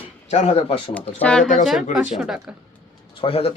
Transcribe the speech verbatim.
চার হাজার পাঁচশো মাত্র, ছয় হাজার টাকা সেল করেছি আমরা। ছয় হাজার